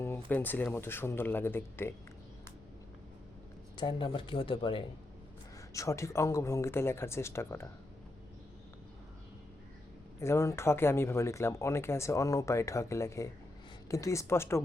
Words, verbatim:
পেন্সিলের মতো সুন্দর লাগে দেখতে। চার নাম্বার কি হতে পারে? সঠিক অঙ্গভঙ্গিতে লেখার চেষ্টা করা। যেমন ঠকে আমি এভাবে লিখলাম, অনেকে আছে অন্য উপায়ে ঠকে লেখে, কিন্তু স্পষ্ট